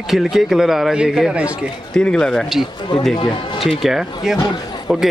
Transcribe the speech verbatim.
खिल के कलर आ रहा है, देखिए तीन कलर है जी, ये देखिए ठीक है ये हुड। ओके